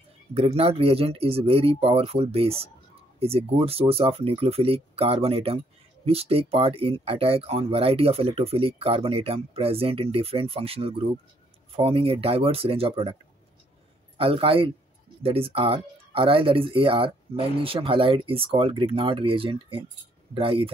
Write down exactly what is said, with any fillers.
Grignard reagent is a very powerful base. Is a good source of nucleophilic carbon atom which take part in attack on variety of electrophilic carbon atom present in different functional group, forming a diverse range of product. Alkyl, that is R, aryl, that is A R, magnesium halide is called Grignard reagent in dry ether.